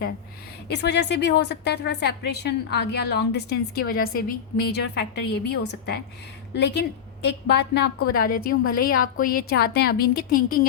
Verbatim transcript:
है। इस वजह से भी हो सकता है थोड़ा सेपरेशन आ गया, लॉन्ग डिस्टेंस की वजह से भी मेजर फैक्टर ये भी हो सकता है। लेकिन एक बात मैं आपको बता देती हूँ, भले ही आपको ये चाहते हैं, अभी इनकी थिंकिंग